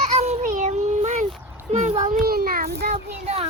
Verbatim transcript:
อันพี่มันมันบ่มีน้ำเด้อพี่น้อง